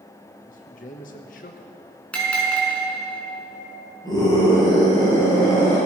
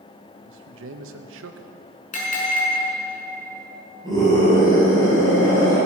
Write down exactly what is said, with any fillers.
Mister Jameson shook it.